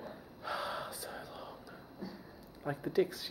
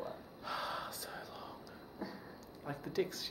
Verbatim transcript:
So long. Like the dicks.